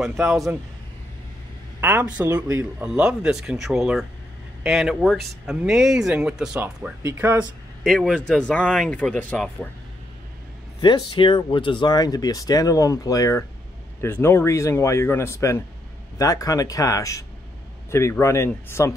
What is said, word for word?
one thousand. Absolutely love this controller, and it works amazing with the software because it was designed for the software. This here was designed to be a standalone player. There's no reason why you're going to spend that kind of cash to be running something